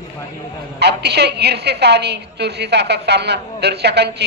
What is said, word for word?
अतिशय ईर्षेचा आणि चुरशीचा असा सामना दर्शकांची